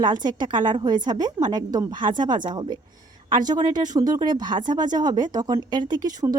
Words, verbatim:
লালচে একটা কালার হয়ে যাবে, মানে একদম ভাজা ভাজা হবে। আর যখন এটা সুন্দর করে ভাজা ভাজা হবে তখন এর থেকে সুন্দর